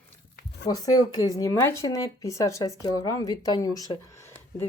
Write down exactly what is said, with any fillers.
Посилки з Німеччини, п'ятдесят шість кілограм від Танюші.